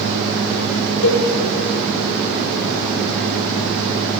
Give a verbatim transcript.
(no speech)